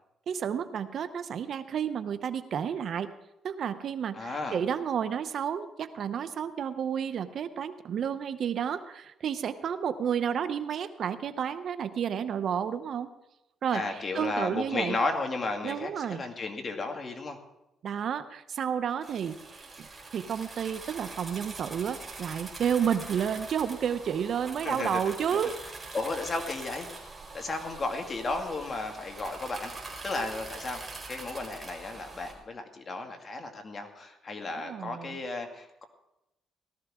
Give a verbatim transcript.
Cái sự mất đoàn kết nó xảy ra khi mà người ta đi kể lại, tức là khi mà chị À, đó ngồi nói xấu, chắc là nói xấu cho vui là kế toán chậm lương hay gì đó, thì sẽ có một người nào đó đi mét lại kế toán, thế là chia rẽ nội bộ, đúng hông? Rồi, à, kiểu tương là, tự như buộc miệng vậy nói thôi nhưng mà người đúng khác sẽ rồi. lan truyền cái điều đó đi, đúng hông? Đó, sau đó thì thì công ty, tức là phòng nhân sự á, lại kêu mình lên chứ hông kêu chị lên mới đau đầu chứ. Ủa, tại sao kỳ vậy? Tại sao không gọi cái chị đó luôn mà phải gọi qua bạn? Tức là tại sao? Cái mối quan hệ này á là bạn với lại chị đó là khá là thân nhau, hay Đúng là có rồi. cái, a,